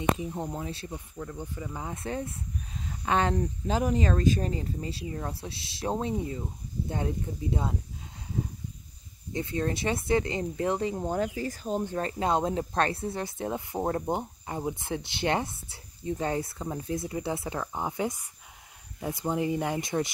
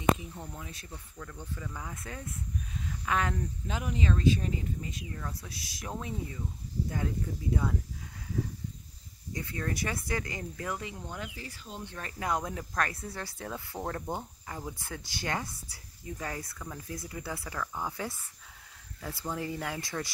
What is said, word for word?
making home ownership affordable for the masses. And not only are we sharing the information, we're also showing you that it could be done. If you're interested in building one of these homes right now when the prices are still affordable, I would suggest you guys come and visit with us at our office. That's one eighty-nine Church